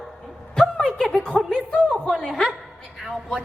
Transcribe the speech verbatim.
ทำไมแกเป็นคนไม่สู้คนเลยฮะไม่เอา